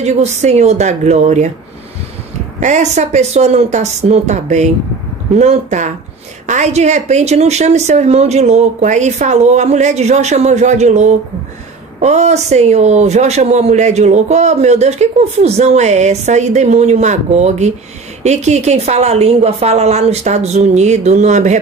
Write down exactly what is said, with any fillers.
Eu digo, Senhor da glória, essa pessoa não tá, não tá bem, não tá. Aí de repente, não chame seu irmão de louco. Aí falou, a mulher de Jó chamou Jó de louco. Ô Senhor, Jó chamou a mulher de louco. Oh meu Deus, que confusão é essa? E demônio Magog. E que quem fala a língua fala lá nos Estados Unidos, numa